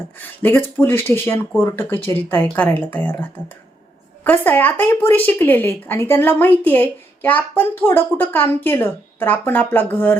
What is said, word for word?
लगेच police station court कचेरी तयार करायला तयार राहतात. कसं आहे, आता ही पोरी शिकलेले आहेत आणि त्यांना माहिती आहे की आपण थोडं कुठं काम केलं तर आपण आपला घर